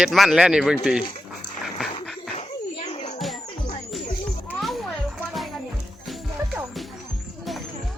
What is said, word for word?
เฮ็ดมันแล้วนี่เบิ่งตี